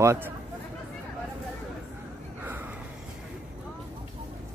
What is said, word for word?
What?